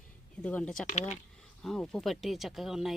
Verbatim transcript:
ఇదిగోండి చక్కగా ఉప్పు పట్టి చక్కగా ఉన్నాయి.